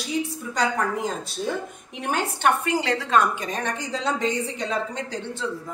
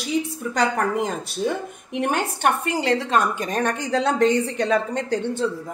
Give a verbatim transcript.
Sheets prepare பண்ணியாச்சு. இனிமேல் ஸ்டஃபிங்லேருந்து காமிக்கிறேன். எனக்கு இதெல்லாம் பேசிக் எல்லாருக்குமே தெரிஞ்சது தான்.